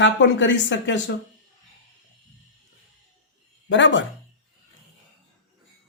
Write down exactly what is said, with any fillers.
સ્થાપન કરી શકે છે, બરાબર।